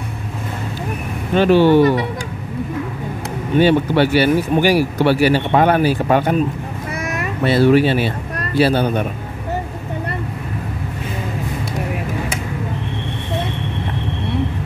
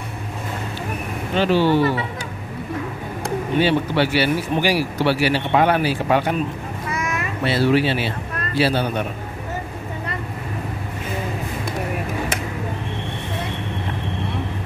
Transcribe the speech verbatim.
Aduh. Ini kebagian ini mungkin kebagian yang kepala nih. Kepala kan banyak durinya nih ya. Iya, ntar ntar.